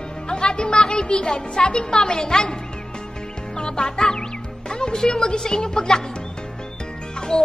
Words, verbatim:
ang ating mga kaibigan sa ating pamayanan. Mga bata, anong gusto yung maging sa inyong paglaki?